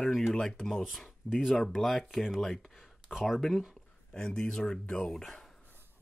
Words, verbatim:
pattern you like the most? These are black and like carbon, and these are gold.